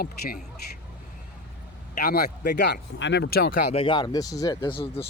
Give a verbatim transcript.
Change. I'm like, they got them. I remember telling Kyle, they got them. This is it. This is the